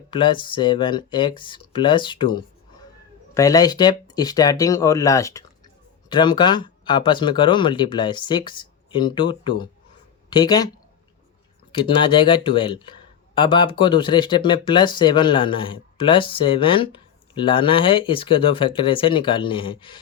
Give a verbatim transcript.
Plus seven x plus two. पहला step starting और last term का आपस में करो मल्टीप्लाई, सिक्स इंटू टू, ठीक है, कितना आ जाएगा ट्वेल्व। अब आपको दूसरे स्टेप में प्लस सेवन लाना है, प्लस सेवन लाना है, इसके दो फैक्टर ऐसे निकालने हैं।